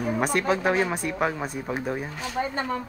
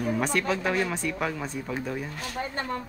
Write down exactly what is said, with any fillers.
Masipag daw yan, masipag, masipag daw yan. Mabait naman.